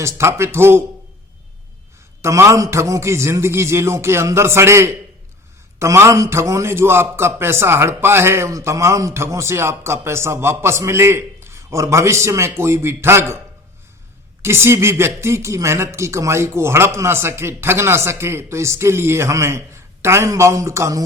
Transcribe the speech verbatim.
स्थापित हो, तमाम ठगों की जिंदगी जेलों के अंदर सड़े, तमाम ठगों ने जो आपका पैसा हड़पा है उन तमाम ठगों से आपका पैसा वापस मिले और भविष्य में कोई भी ठग किसी भी व्यक्ति की मेहनत की कमाई को हड़प ना सके, ठग ना सके। तो इसके लिए हमें टाइम बाउंड कानून